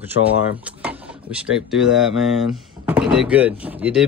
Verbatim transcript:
Control arm. We scraped through that, man. You did good. You did